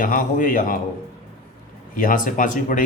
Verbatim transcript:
यहाँ हो या यहाँ हो, यहाँ से पाँचवीं पड़ेगी।